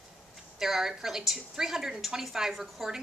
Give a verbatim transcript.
There are currently two, three hundred twenty-five recordings